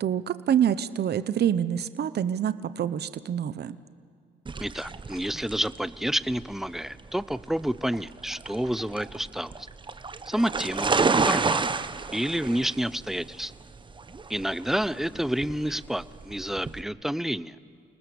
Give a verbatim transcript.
то как понять, что это временный спад, а не знак попробовать что-то новое? Итак, если даже поддержка не помогает, то попробуй понять, что вызывает усталость. Сама тема, формат или внешние обстоятельства. Иногда это временный спад из-за переутомления.